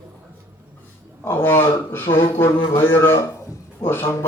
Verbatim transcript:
আমার সহকর্মী ভাইয়েরা ও সাংবাদিক